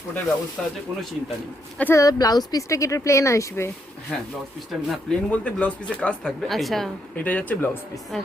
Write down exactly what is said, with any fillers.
ওটার ব্যবস্থা আছে, কোনো চিন্তা নেই। আচ্ছা দাদা, ব্লাউজ পিসটা কি এটা প্লেন আসবে? হ্যাঁ, ব্লাউজ পিসটা না প্লেন বলতে ব্লাউজ পিসের কাজ থাকবে। আচ্ছা, এটা যাচ্ছে ব্লাউজ পিস।